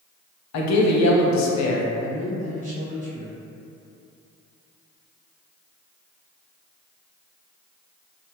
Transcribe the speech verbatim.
I gave a yell of despair. Oui, des chiens que tu veux.